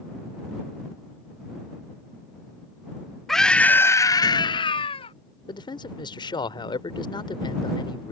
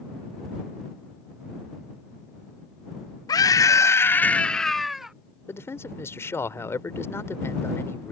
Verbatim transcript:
The defense of Mister Shaw, however, does not depend on any